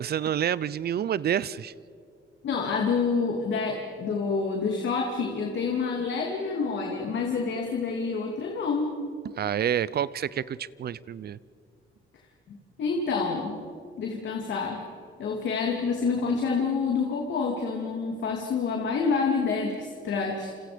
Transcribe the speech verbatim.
Você não lembra de nenhuma dessas? Não, a do, da, do, do choque, eu tenho uma leve memória, mas a dessa daí outra não. Ah, é? Qual que você quer que eu te conte primeiro? Então, deixa eu pensar. Eu quero que você me conte a do, do cocô, que eu não faço a mais vaga ideia do que se trate.